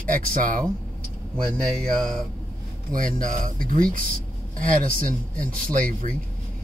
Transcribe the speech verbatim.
exile, when they uh, when uh, the Greeks had us in, in slavery.